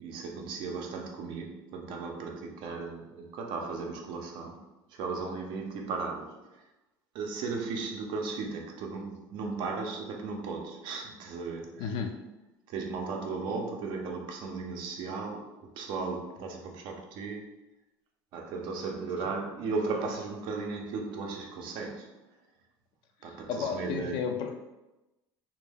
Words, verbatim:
Isso acontecia bastante comigo quando estava a praticar, eh, quando estava a fazer musculação. Chegavas a um limite e paravas. A cena fixe do CrossFit é que tu não, não paras, até porque não podes. Estás a ver? Uhum. Tens malta à tua volta, tens aquela pressãozinha social, o pessoal está sempre a puxar por ti, pá, tentam sempre melhorar e ultrapassas um bocadinho aquilo que tu achas que consegues. Pá, para teres Opa, uma sim, sim, ideia. eu, por-